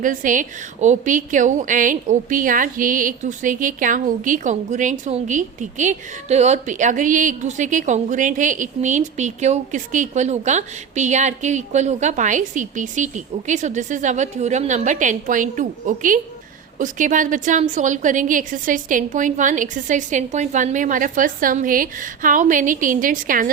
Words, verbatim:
Angles हैं O P Q and O P R, ये एक दूसरे के क्या होगी, कॉन्ग्रुएंट्स होंगी, ठीक है। तो और अगर ये एक दूसरे के कॉन्ग्रुएंट है इट मीन्स पी क्यू किसके इक्वल होगा, पी आर के इक्वल होगा bye C P C T. Okay, so this is our theorem number ten point two. Okay, उसके बाद बच्चा हम सॉल्व करेंगे exercise ten point one. Exercise ten point one में हमारा फर्स्ट सम है, हाउ मैनी टेंजेंट्स कैन